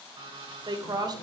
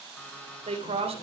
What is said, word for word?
They crossed